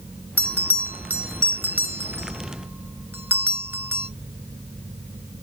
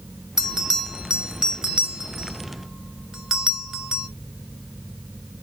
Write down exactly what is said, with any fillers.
(no speech)